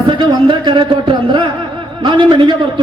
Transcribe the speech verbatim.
ವಸಗ ಒಂದ ಕರೆ ಕೊಟ್ರ ಅಂದ್ರ ನಾ ನಿಮ್ಮ ಮನೆಗೆ ಬರ್ತೀನಿ.